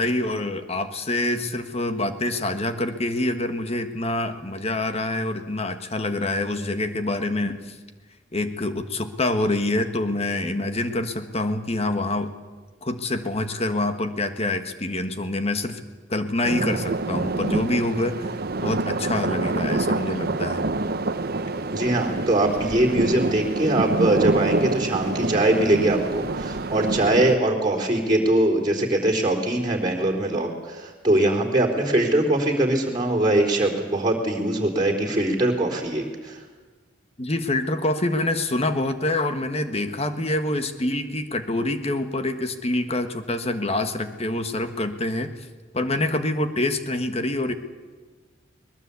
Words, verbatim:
भाई, और आपसे सिर्फ बातें साझा करके ही अगर मुझे इतना मजा आ रहा है और इतना अच्छा लग रहा है, उस जगह के बारे में एक उत्सुकता हो रही है, तो मैं इमेजिन कर सकता हूँ कि हाँ, वहाँ खुद से पहुँच कर वहाँ पर क्या क्या एक्सपीरियंस होंगे। मैं सिर्फ कल्पना ही कर सकता हूँ, पर जो भी होगा बहुत अच्छा लगेगा, ऐसा मुझे लगता है। जी हाँ, तो आप ये म्यूज़ियम देख के आप जब आएंगे तो शाम की चाय मिलेगी आपको। और चाय और कॉफ़ी के तो जैसे कहते हैं शौकीन है बेंगलोर में लोग। तो यहाँ पे आपने फ़िल्टर कॉफ़ी कभी सुना होगा, एक शब्द बहुत यूज़ होता है कि फ़िल्टर कॉफ़ी एक। जी, फिल्टर कॉफी मैंने सुना बहुत है, और मैंने देखा भी है। वो स्टील की कटोरी के ऊपर एक स्टील का छोटा सा ग्लास रख के वो सर्व करते हैं, पर मैंने कभी वो टेस्ट नहीं करी। और